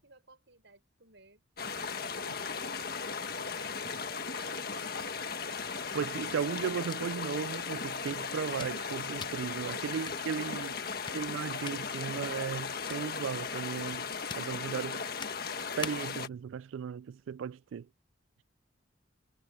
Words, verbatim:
Tive a oportunidade de comer. Pois se, se algum dia você for de novo, você tem que provar, tipo, é incrível. Aquele, aquele, aquele nojinho de cima é sem igual, pra mim é uma das melhores experiências gastronômicas que você pode ter.